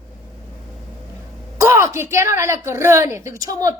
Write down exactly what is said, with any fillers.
过去给到来了个人呢，这个秋末